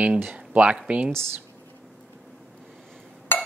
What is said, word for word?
black beans.